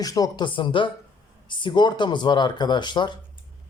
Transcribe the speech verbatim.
noktasında sigortamız var arkadaşlar.